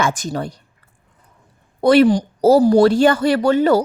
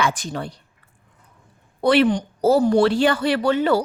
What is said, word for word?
কাজই নয়। ওই ও মরিয়া হয়ে বলল,